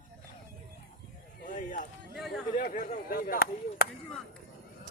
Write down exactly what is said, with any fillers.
ਓਏ ਯਾਰ ਫਿਰ ਤਾਂ ਉਦਾਂ ਹੀ ਵੈਸੇ ਹੀ